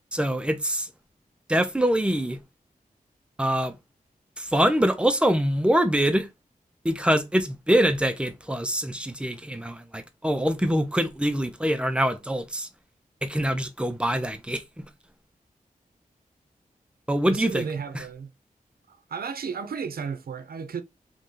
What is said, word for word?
So it's definitely uh, fun, but also morbid because it's been a decade plus since G T A came out, and like, oh, all the people who couldn't legally play it are now adults and can now just go buy that game. But what do you think? They have the... I'm actually I'm pretty excited for it. I could